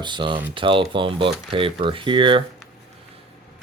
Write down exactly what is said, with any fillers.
Some telephone book paper here.